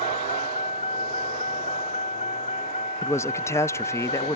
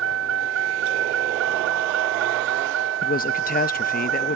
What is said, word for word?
It was a catastrophe that